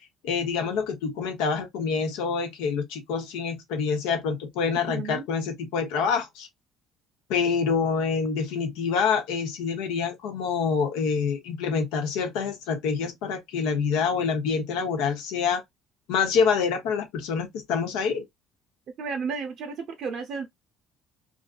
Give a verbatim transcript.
Eh, digamos lo que tú comentabas al comienzo, de que los chicos sin experiencia de pronto pueden arrancar Ujú. con ese tipo de trabajos, pero en definitiva eh, sí deberían como eh, implementar ciertas estrategias para que la vida o el ambiente laboral sea más llevadera para las personas que estamos ahí. Es que mira, a mí me dio mucha risa porque una vez